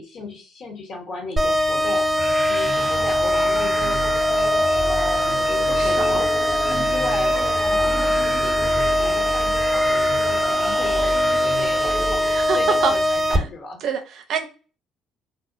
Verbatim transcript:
兴趣兴趣相关的一些活动，嗯，其实两个人的一个呃不少，对，这个可能也就是从会会会会会会会会会会会会是吧？对的，哎。